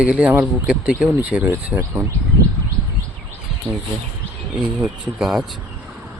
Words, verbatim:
গেলে আমার বুকের থেকেও নিচে রয়েছে এখন। এই যে এই হচ্ছে গাছ।